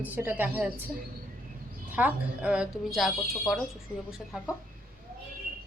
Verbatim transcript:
সেটা দেখা যাচ্ছে। থাক, তুমি যা করছো করো, শুয়ে বসে থাকো।